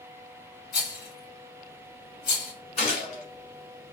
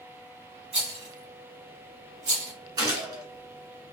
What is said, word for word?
(no speech)